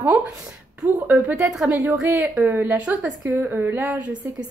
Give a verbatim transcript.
pour euh, peut-être améliorer euh, la chose, parce que euh, là je sais que